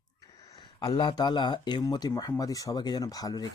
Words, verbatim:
আল্লাহ তাআলা এই উম্মতি মুহাম্মাদী সবাইকে যেন ভালো রেখে